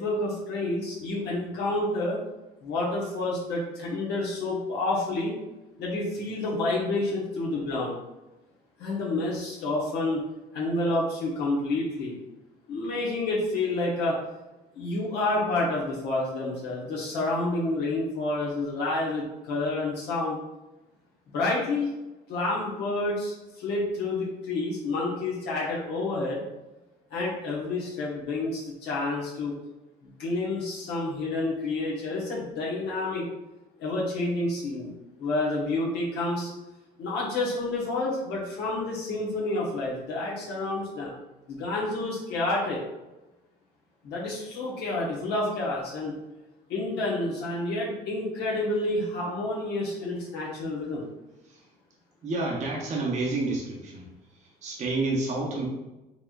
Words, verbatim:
network of trails, you encounter waterfalls that thunder so powerfully that you feel the vibration through the ground, and the mist often envelops you completely, making it feel like a you are part of the forest themselves. The surrounding rainforest is alive with color and sound. Brightly clamored birds flit through the trees, monkeys chatter overhead, and every step brings the chance to glimpse some hidden creature. It's a dynamic, ever changing scene where the beauty comes not just from the falls but from the symphony of life that surrounds them. Gansu is chaotic, that is so chaotic, full of chaos and intense and yet incredibly harmonious in its natural rhythm. Yeah, that's an amazing description. Staying in South